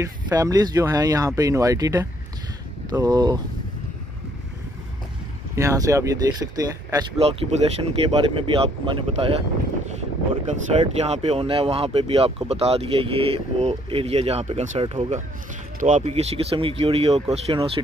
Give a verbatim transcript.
Families जो हैं यहाँ पे इनवाइटेड है। तो यहाँ से आप ये देख सकते हैं। एच ब्लॉक की पोजीशन के बारे में भी आपको मैंने बताया, और कंसर्ट जहाँ पे होना है वहाँ पे भी आपको बता दिया, ये वो एरिया जहाँ पे कंसर्ट होगा। तो आपकी किसी किस्म की क्यूरी हो, क्वेश्चन हो,